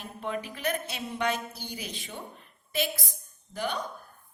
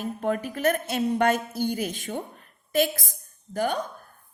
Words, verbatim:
particular m by e ratio takes the